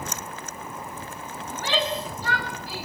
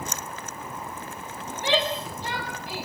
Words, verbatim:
(no speech)